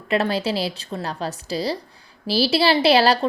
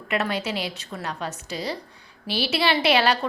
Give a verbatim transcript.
కుట్టడం అయితే నేర్చుకున్నా ఫస్ట్. నీట్గా అంటే ఎలా